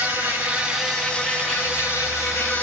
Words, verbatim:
(no speech)